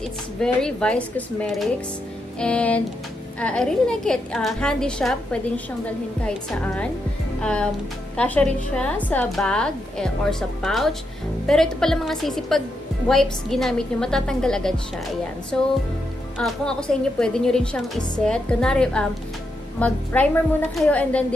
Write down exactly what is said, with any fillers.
It's very Vice Cosmetics and uh, I really like it. Uh, handy siya, pwedeng siyang dalhin kahit saan. Um, kasya rin siya sa bag eh, or sa pouch. Pero ito pala mga sisi, pag wipes ginamit nyo, matatanggal agad siya. Ayan. So, uh, kung ako sa inyo, pwede nyo rin siyang iset. Kunwari, um, mag-primer muna kayo and then